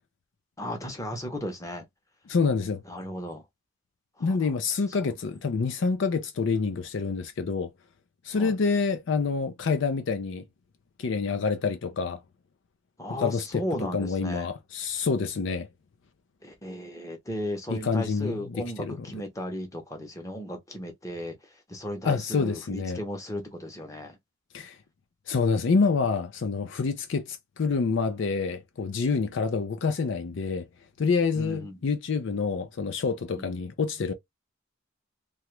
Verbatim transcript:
ああ、確かに、あ、そういうことですね。そうなんですよ。なるほど。なんで今ああ、数ヶ月、そう。多分に、さんかげつトレーニングしてるんですけど、それはい。で、あの、階段みたいに綺麗に上がれたりとか、ああ、他のステップそうなんでとかもすね。今、そうですね、えー、で、そいいれに対す感じにできる音てるので。楽決めたりとかですよね。音楽決めて、で、それに対あ、そうですする振り付けね。もするってことですよね。そうなんです。今は、その振り付け作るまで、こう自由に体を動かせないんで、とりあえず うん。YouTube のそのショートとかに落ちてる